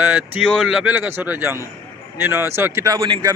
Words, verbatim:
Uh, Tiol label ka soro jang. You know, so kitabu ni